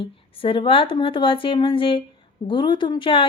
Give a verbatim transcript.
सर्वात महत्त्वाचे म्हणजे गुरु तुमच्या